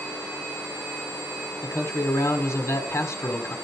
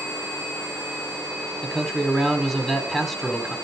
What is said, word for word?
The country around was of that pastoral